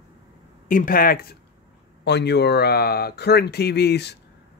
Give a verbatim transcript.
impact on your uh, current T Vs,